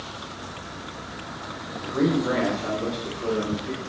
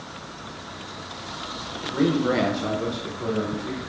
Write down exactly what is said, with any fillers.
Green grass, I must have put on